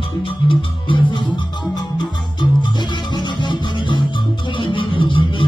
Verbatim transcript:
(no speech)